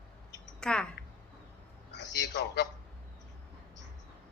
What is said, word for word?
ค่ะสี่เก้ากับ